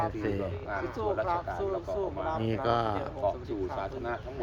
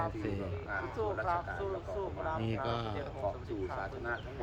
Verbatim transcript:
นี่ก็